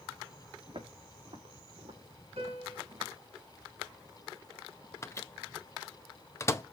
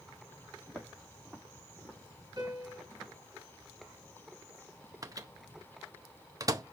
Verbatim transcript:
(no speech)